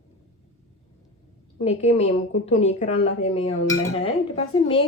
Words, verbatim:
මේකේ මේ මුකුත් තුනී කරන්නත් මේ යන්නේ නැහැ. ඊට පස්සේ මේ